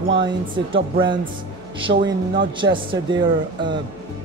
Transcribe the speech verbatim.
wines, top brands, showing not just their uh,